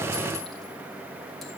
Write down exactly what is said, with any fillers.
(no speech)